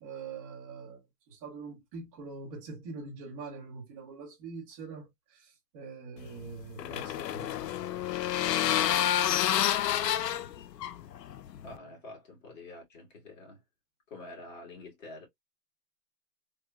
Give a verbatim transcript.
Eh, sono stato in un piccolo pezzettino di Germania che confina con la Svizzera. Eh, ah, ne hai fatto un po' di viaggi anche te, eh? Com'era l'Inghilterra?